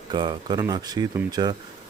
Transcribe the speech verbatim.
का? कारण अक्षयी तुमच्या